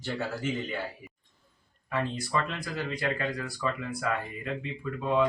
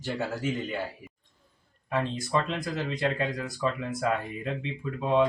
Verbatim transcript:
जगाला दिलेले आहेत. आणि स्कॉटलंडचा जर विचार करायचा तर स्कॉटलंडचा आहे रग्बी, फुटबॉल,